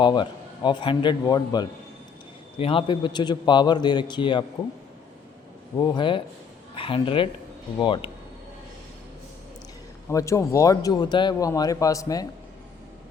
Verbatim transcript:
Power of hundred what bulb. तो यहाँ पे बच्चों जो पावर दे रखी है आपको वो है हंड्रेड वॉट। अब बच्चों वॉट जो होता है वो हमारे पास में